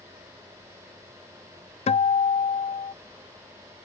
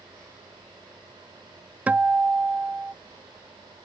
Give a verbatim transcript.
(no speech)